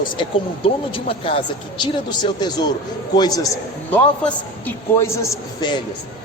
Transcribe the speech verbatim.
É como um dono de uma casa que tira do seu tesouro coisas novas e coisas velhas.